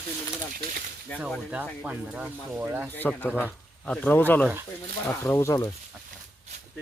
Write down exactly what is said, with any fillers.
चौदा पंधरा सोळा सतरा अठरा चालू आहे अठरा चालू आहे.